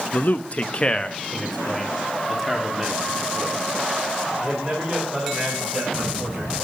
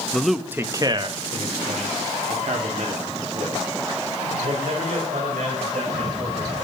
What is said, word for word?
Maluk, take care. The cargo missed. I've never used another man to set up a program.